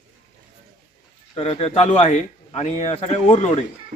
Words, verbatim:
तर ते चालू आहे आणि सगळे ओव्हरलोड आहे.